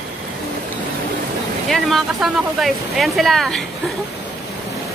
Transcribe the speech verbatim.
Ayan, mga kasama ko guys. Ayan sila.